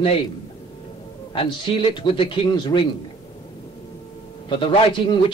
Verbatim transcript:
name and seal it with the king's ring. For the writing which